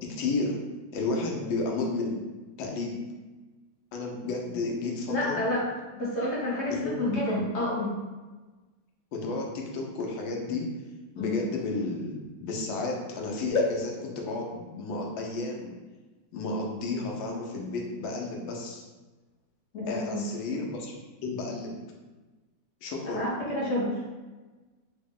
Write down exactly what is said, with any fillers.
كتير الواحد بيبقى مدمن تقليب. انا بجد جيت لا فتره لا، بس اقول لك على حاجه سيبك من كده. اه قول. كنت بقعد تيك توك والحاجات دي مم. بجد بال... بالساعات. انا في اجازات كنت بقعد م... ايام مقضيها فاهمه في البيت بقلب بس، قاعد على بتقلب. السرير بصحى بقلب. انا شكرا. قعدت كده شهر.